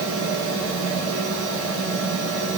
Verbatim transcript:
(no speech)